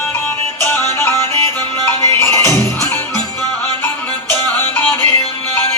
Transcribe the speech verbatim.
(no speech)